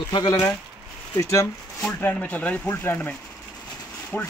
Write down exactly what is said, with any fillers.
चौथा कलर है इस टाइम फुल ट्रेंड में चल रहा है, फुल ट्रेंड में फुल